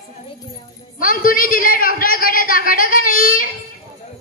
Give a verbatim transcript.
मग तुम्ही तिला डॉक्टरकडे दाखवलं का नाही?